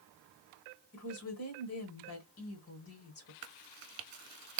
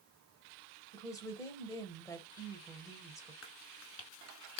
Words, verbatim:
It was within them that evil deeds were.